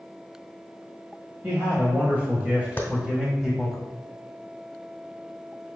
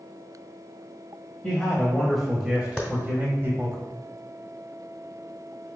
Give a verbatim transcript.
He had a wonderful gift for giving people